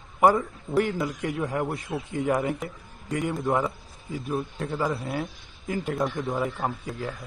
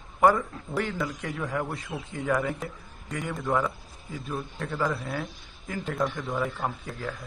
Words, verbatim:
और वही नलके जो है वो शो किए जा रहे हैं कि एरिया के द्वारा ये जो ठेकेदार हैं इन ठेकेदारों के द्वारा काम किया गया है।